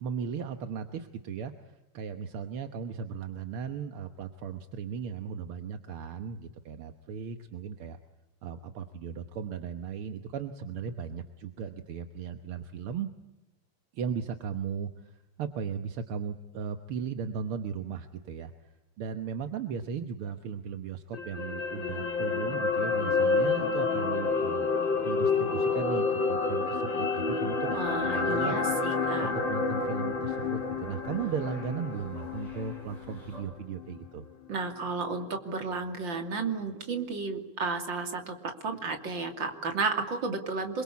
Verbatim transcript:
memilih alternatif gitu ya, kayak misalnya kamu bisa berlangganan, eee, platform streaming yang emang udah banyak kan gitu, kayak Netflix, mungkin kayak, eee, apa, video dot com dan lain-lain, itu kan sebenarnya banyak juga gitu ya pilihan-pilihan film yang bisa kamu, apa ya, bisa kamu, eee, pilih dan tonton di rumah gitu ya. Dan memang kan biasanya juga film-film bioskop yang udah turun gitu ya, biasanya itu akan, eee, didistribusikan nih ke platform tersebut. Jadi kamu tuh nggak perlu Wah, iya langganan sih, Kak. untuk nonton film tersebut gitu. Nah, kamu udah langganan belum nih untuk platform video-video kayak gitu? Nah, kalau untuk berlangganan mungkin di, eee, salah satu platform ada ya, Kak, karena aku kebetulan tuh